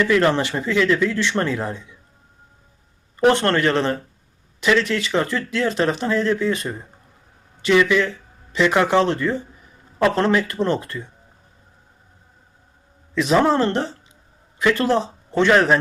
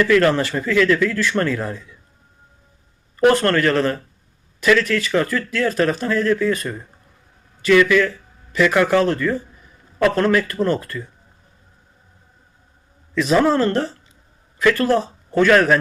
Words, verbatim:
H D P ile anlaşma yapıyor. H D P'yi düşman ilan ediyor. Osman Öcalan'ı T R T'yi çıkartıyor. Diğer taraftan H D P'ye sövüyor. C H P'ye P K K'lı diyor. Apo'nun mektubunu okutuyor. E zamanında Fethullah Hoca Efendi